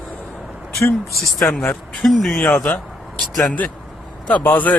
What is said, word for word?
Tüm sistemler tüm dünyada kilitlendi. Tabi bazıları